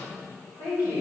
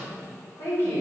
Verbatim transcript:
Thank you.